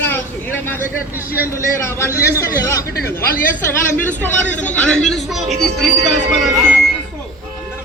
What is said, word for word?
ఇక్కడ మా దగ్గర క్రిస్టియన్లు లేరా? వాళ్ళు చేస్తారు కదా, వాళ్ళు చేస్తారు, వాళ్ళని పిలుచుకోవాలి. ఇది స్ట్రీట్